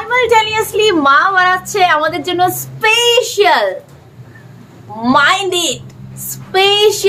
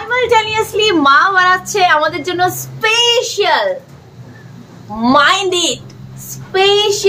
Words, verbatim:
simultaneously মা বানাচ্ছে আমাদের জন্য স্পেশাল মাইন্ডেড স্পেশাল